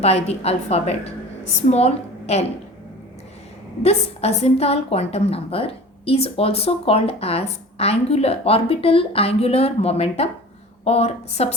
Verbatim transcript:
by the alphabet, small l. This azimuthal quantum number is also called as angular orbital angular momentum or subspace